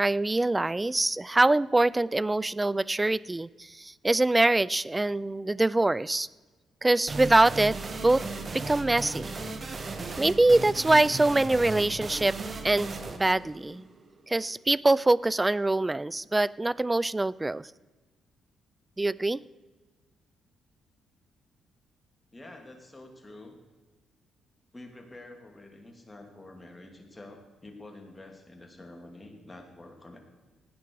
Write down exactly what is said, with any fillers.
I realized how important emotional maturity is in marriage and the divorce. Because without it, both become messy. Maybe that's why so many relationships end badly. Because people focus on romance, but not emotional growth. Do you agree? Yeah, that's so true. We prepare for weddings, not for marriage itself. People invest in the ceremony, not for connect.